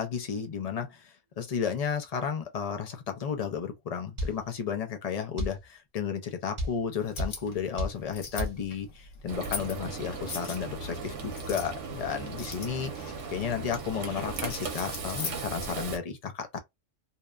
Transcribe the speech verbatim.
lagi sih, di mana, eee, setidaknya sekarang, eee, rasa ketakutan udah agak berkurang. Terima kasih banyak ya, Kak, ya, udah dengerin ceritaku, curhatanku dari awal sampai akhir tadi, dan bahkan udah ngasih aku saran dan perspektif juga. Dan di sini kayaknya nanti aku mau menerapkan sih, Kak, eee, saran-saran dari Kakak ta